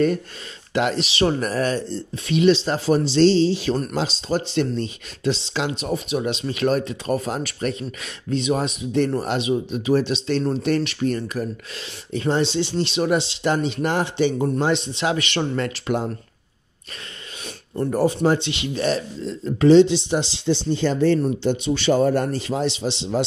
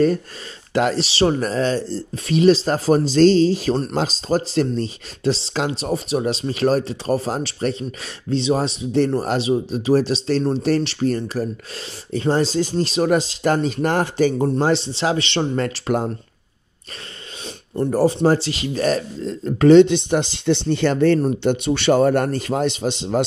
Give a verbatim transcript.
Da ist schon, äh, vieles davon sehe ich und mach's trotzdem nicht. Das ist ganz oft so, dass mich Leute drauf ansprechen, wieso hast du den, also du hättest den und den spielen können. Ich meine, es ist nicht so, dass ich da nicht nachdenke und meistens habe ich schon einen Matchplan. Und oftmals, ich, äh, blöd ist, dass ich das nicht erwähne und der Zuschauer da nicht weiß, was, was